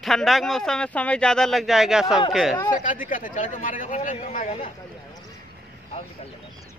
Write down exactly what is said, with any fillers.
ठंडा के मौसम में समय ज्यादा लग जाएगा सबके। क्या दिक्कत है, चढ़ के मारेगा अपना टाइम कमाएगा ना।